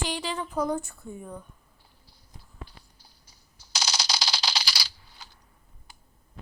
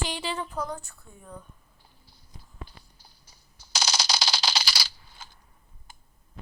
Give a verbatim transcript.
Şeyde de polo çıkıyor.